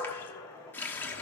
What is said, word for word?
(no speech)